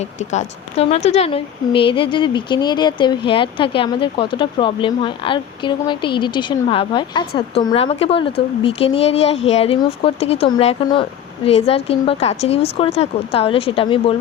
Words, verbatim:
একটি কাজ। তোমরা তো জানোই মেয়েদের যদি বিকিনি এরিয়াতে হেয়ার থাকে আমাদের কতটা প্রবলেম হয় আর কীরকম একটা ইরিটেশন ভাব হয়। আচ্ছা তোমরা আমাকে বলো তো বিকিনি এরিয়া হেয়ার রিমুভ করতে কি তোমরা এখনও রেজার কিংবা কাঁচির ইউজ করে থাকো? তাহলে সেটা আমি বলবো